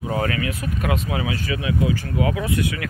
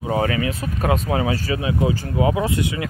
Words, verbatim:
Доброго времени суток, рассмотрим очередной коучинговый вопрос. И сегодня